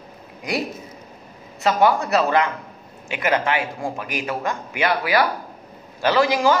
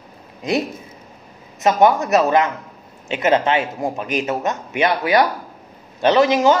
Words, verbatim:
Eh, sapa ga urang? Eka datay tumo pagi tahu ga? Pia kuya. Lalu nyengot